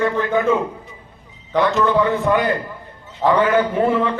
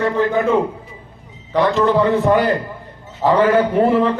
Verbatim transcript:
പോയി കണ്ടു. കളക്ടറോട് പറഞ്ഞു, സാറേ അവരുടെ മൂന്ന് മക്കൾ